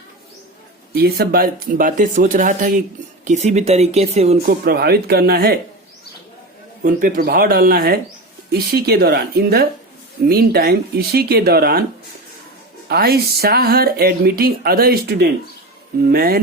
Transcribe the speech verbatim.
ये सब बात बातें सोच रहा था कि किसी भी तरीके से उनको प्रभावित करना है, उन पे प्रभाव डालना है। इसी के दौरान, इन द मीन टाइम, इसी के दौरान I saw her admitting other student, मैं